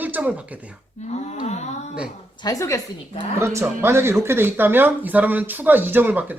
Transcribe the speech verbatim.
일 점을 받게 돼요. 음. 네. 잘 속였으니까. 그렇죠. 음. 만약에 이렇게 돼 있다면 이 사람은 추가 이 점을 받게 돼요.